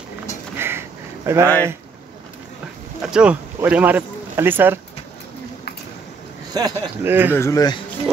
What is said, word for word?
Bye bye. अच्छो और हमारे अली सर झूले झूले